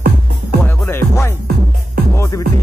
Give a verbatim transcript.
gọi là có để quay ô tê pê tê